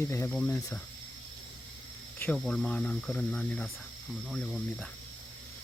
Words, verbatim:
해보면서 키워볼 만한 그런 난이라서 한번 올려봅니다.